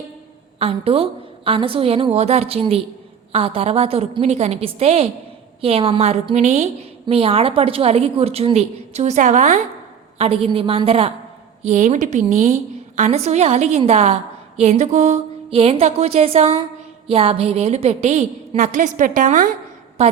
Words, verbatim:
అంటూ అనసూయను ఓదార్చింది. ఆ తర్వాత రుక్మిణి కనిపిస్తే, ఏమమ్మా రుక్మిణి, మీ ఆడపడుచు అలిగి కూర్చుంది చూసావా అడిగింది మందర. ఏమిటి పిన్ని, అనసూయ అలిగిందా? ఎందుకు? ఏం తక్కువ చేశాం? యాభై వేలు పెట్టి నక్లెస్ పెట్టామా?